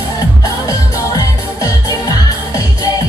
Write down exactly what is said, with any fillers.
(no speech)